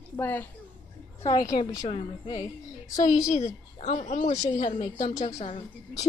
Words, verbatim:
But sorry, I can't be showing my face. So you see the. I'm, I'm going to show you how to make dump trucks out of two.